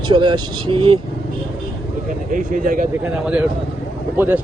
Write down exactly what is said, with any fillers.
চলে আসছি এখানে, এই সেই জায়গা যেখানে আমাদের উপদেশ